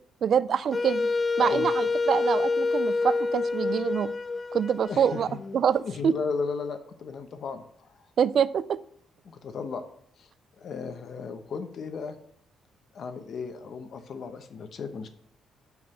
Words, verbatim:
بجد أحلى كلمة، مع إن على فكرة أنا أوقات ممكن من الفرح ما كانش بييجي لي نوم، كنت بافوق بقى خلاص. لا لا لا لا لا كنت بانام طبعا. وكنت بطلع آه وكنت ايه بقى اعمل ايه، اقوم اطلع بقى سندوتشات من